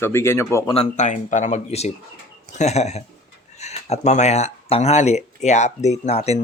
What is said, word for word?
So, bigyan nyo po ako ng time para mag-isip. At mamaya, tanghali, i-update natin